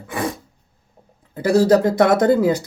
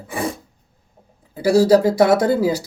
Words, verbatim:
এটাকে যদি আপনি তাড়াতাড়ি নিয়ে আসতে